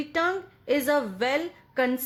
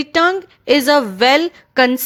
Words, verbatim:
tongue is a well conceived